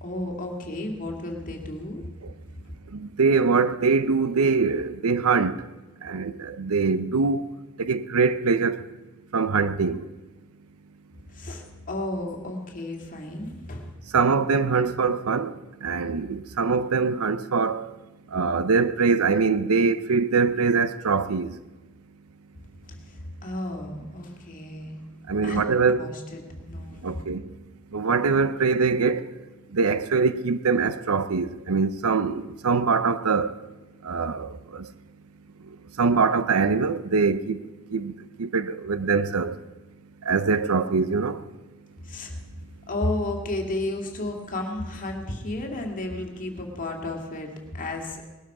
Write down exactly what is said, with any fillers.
Oh, okay. What will they do? They what they do, they they hunt, and they do take a great pleasure from hunting. Oh, okay, fine. Some of them hunts for fun, and some of them hunts for uh, their praise. I mean, they treat their praise as trophies. Oh, okay. I I mean, haven't whatever. watched it. No. Okay, whatever prey they get, they actually keep them as trophies. I mean, some some part of the uh, some part of the animal they keep keep keep it with themselves as their trophies. You know. Oh, okay. They used to come hunt here and they will keep a part of it as